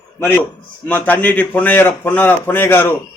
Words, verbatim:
మరియు మా తన్నిటి పున్నయ్య పున్న పున్నయ్య గారు